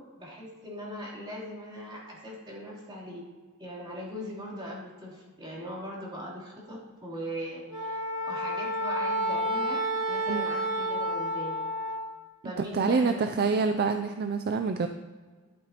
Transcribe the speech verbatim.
بحس ان انا لازم انا اسيستم نفسي عليه، يعني على جوزي برضه قبل الطفل. يعني هو برضه بقى لي خطط و... وحاجات هو عايز يعملها مثلا عكس اللي انا عاوزاه. طب تعالي فبيجي نتخيل بقى ان احنا مثلا متجوزين